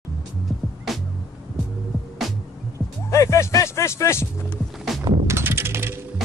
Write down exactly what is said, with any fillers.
Hey, fish, fish, fish, fish!